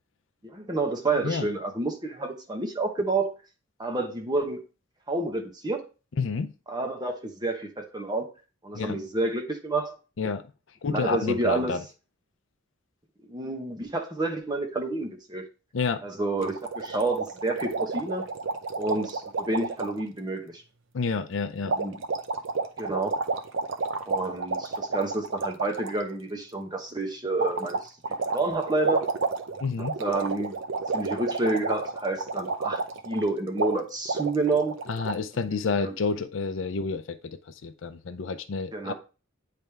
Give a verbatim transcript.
Ja, genau, das war ja das Ja. Schöne. Also Muskeln habe ich zwar nicht aufgebaut, aber die wurden kaum reduziert, Mhm. aber dafür sehr viel Fett für den Raum. Und das hat Ja. mich sehr glücklich gemacht. Ja. Guter Leider so wie Abnehmplan dann. alles. mh, Ich habe tatsächlich meine Kalorien gezählt. Ja. Also ich habe geschaut, es ist sehr viel Proteine und so wenig Kalorien wie möglich. Ja, ja, ja. Und, genau. Und das Ganze ist dann halt weitergegangen in die Richtung, dass ich äh, meine verloren habe leider. Mhm. Dann ziemliche Rückschläge gehabt, heißt dann acht Kilo in einem Monat zugenommen. Ah, ist dann dieser Jojo, äh, der Jojo-Effekt bei dir passiert dann, wenn du halt schnell Genau. ab